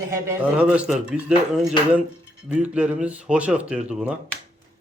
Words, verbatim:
Arkadaşlar bizde önceden büyüklerimiz hoşaf derdi buna.